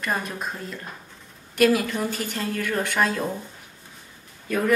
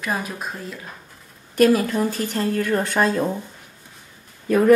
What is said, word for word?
这样就可以了。给免成提前预热刷油，油热。